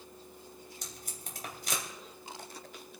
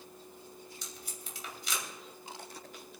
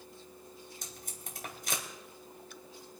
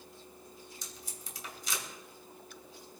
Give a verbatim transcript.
(no speech)